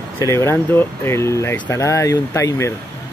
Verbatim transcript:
celebrando el, la instalada de un timer